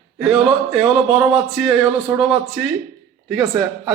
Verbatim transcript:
এই হলো এ হলো বড় বাচ্চি, এই হলো ছোট বাচ্চি, ঠিক আছে।